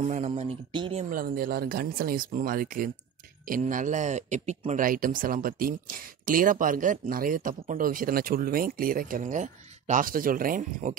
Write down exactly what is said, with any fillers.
நம்ம நம்ம இன்றைக்கி டிடிஎம்மில் வந்து எல்லோரும் கன்ஸ் எல்லாம் யூஸ் பண்ணுவோம். அதுக்கு என் நல்ல எப்பிக் பண்ணுற ஐட்டம்ஸ் எல்லாம் பற்றி கிளியராக பாருங்கள். நிறைய தப்பு பண்ணுற விஷயத்தை நான் சொல்லுவேன், கிளியராக கேளுங்க, லாஸ்ட்டாக சொல்கிறேன். ஓகே.